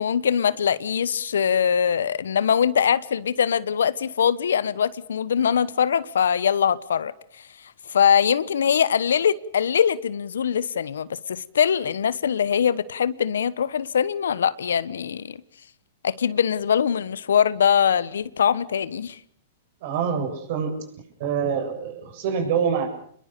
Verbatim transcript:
ممكن ما تلاقيش، آه، انما وانت قاعد في البيت، انا دلوقتي فاضي، انا دلوقتي في مود ان انا اتفرج، فيلا هتفرج. فيمكن هي قللت قللت النزول للسينما، بس ستيل الناس اللي هي بتحب ان هي تروح السينما، لا يعني اكيد بالنسبة لهم المشوار ده ليه طعم تاني. اه خصوصا، آه، خصوصا الجو مع